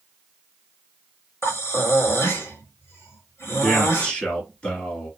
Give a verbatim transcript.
Dance shalt thou.